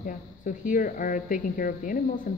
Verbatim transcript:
Yeah, so here are taking care of the animals and